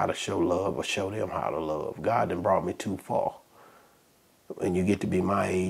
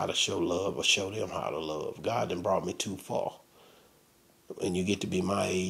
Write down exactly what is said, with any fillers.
how to show love or show them how to love. God done brought me too far. When you get to be my age,